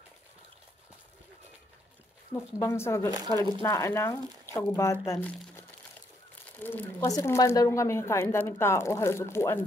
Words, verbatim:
Mukbang sa kalagitnaan ng kagubatan. Kasi kung bandarong kami, kain daming tao, halos upuan.